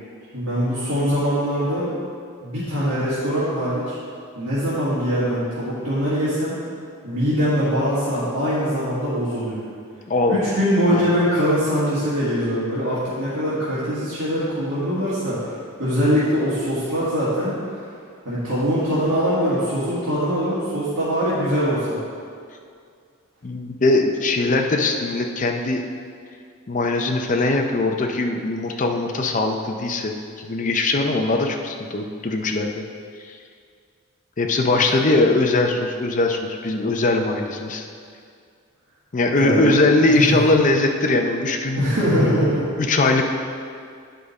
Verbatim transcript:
Ben bu son zamanlarda bir tane restoran hariç ne zaman bir yerden tavuk döner yesem midem ve bağırsağım aynı zamanda bozuluyor. Allah Üç gün boyunca ben karın sancısıyla geliyorum. Böyle artık ne kadar kalitesiz şeyler kullanıyorlarsa özellikle o soslar zaten hani tavuğun tadını alamıyorum. Sosun tadını alıyorum. Sos da bari güzel olsa. de şeylerdir işte millet kendi mayonezini falan yapıyor. Oradaki yumurta yumurta sağlıklı değilse ki günü geçmişte falan onlar da çok sıkıntı dürümcülerde. Hepsi başladı ya özel sos, özel sos, bizim özel mayonezimiz. Ya ö- Yani özelliği inşallah lezzettir yani. Üç gün, üç aylık